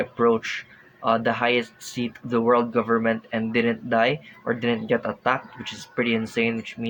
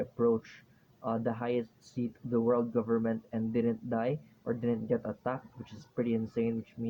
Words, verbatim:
approach uh, the highest seat of the world government and didn't die or didn't get attacked, which is pretty insane, which means